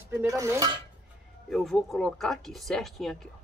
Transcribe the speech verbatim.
Primeiramente, eu vou colocar aqui, certinho aqui, ó.